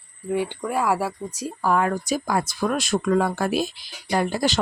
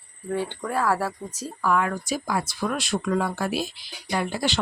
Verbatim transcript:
great করে আদা কুচি আর হচ্ছে পাঁচ ফোড়ন শুকনো লঙ্কা দিয়ে ডালটাকে